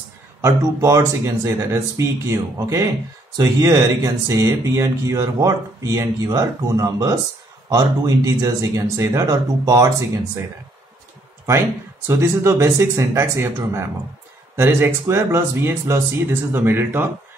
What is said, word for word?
or two parts you can say that as P Q. Okay, so here you can say P and Q are what? P and Q are two numbers or two integers you can say that, or two parts you can say that. Fine. So this is the basic syntax you have to remember. That is x square plus bx plus c. This is the middle term.